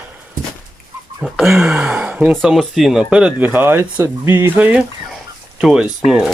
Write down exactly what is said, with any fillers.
Він самостійно передвигається, бігає. Тобто, ну,